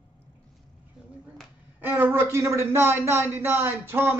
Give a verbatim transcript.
And a rookie number to nine ninety-nine, Thomas.